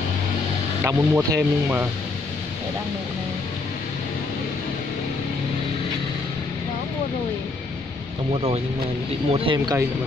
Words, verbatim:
Đang muốn mua thêm nhưng mà để đang nụ này. Đó mua rồi. Nó mua rồi nhưng mà định mua thêm cây nữa.